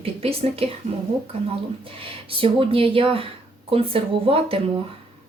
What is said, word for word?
Підписники мого каналу. Сьогодні я консервуватиму